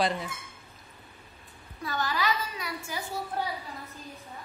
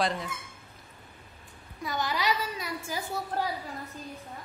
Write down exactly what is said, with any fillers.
பாருங்க நான் வராதுன்னு நினைச்சேன். சூப்பரா இருக்கு. நான் சீரியஸா